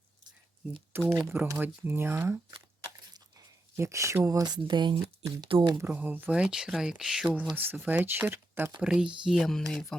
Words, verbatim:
доброго дня, якщо у вас день, і доброго вечора, якщо у вас вечір, та приємної вам